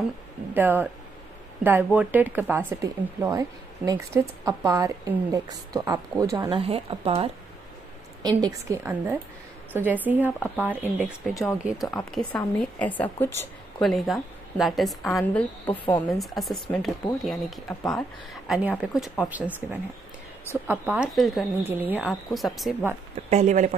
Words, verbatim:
the diverted capacity employed. Next is अपार index, तो आपको जाना है अपार इंडेक्स के अंदर। सो so, जैसे ही आप अपार इंडेक्स पे जाओगे तो आपके सामने ऐसा कुछ खुलेगा, that is annual performance assessment report यानी कि अपार, एंड यहाँ पे कुछ ऑप्शंस गिवन है। सो अपार फिल करने के लिए आपको सबसे पहले वाले